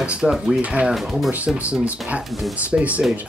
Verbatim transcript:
Next up, we have Homer Simpson's patented space-age